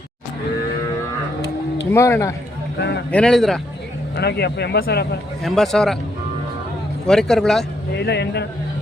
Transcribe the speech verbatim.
ನಿಮ್ಮವರಣ್ಣ ಏನು ಹೇಳಿದ್ರ ಅಣ್ಣ ಎಂಬತ್ತು ಸಾವಿರ ಎಂಬತ್ತು ಸಾವಿರ ವರಿಕರ್ಗಳ ಇಲ್ಲ ಎಂದ